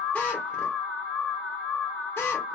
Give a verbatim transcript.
(no speech)